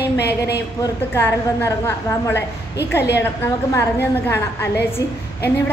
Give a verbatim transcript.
മേഘനയും പുറത്ത് കാറിൽ വന്നിറങ്ങുക. വാ മോളെ, ഈ കല്യാണം നമുക്ക് മറിഞ്ഞൊന്ന് കാണാം. അല്ലേ ചേച്ചി? എന്നെ ഇവിടെ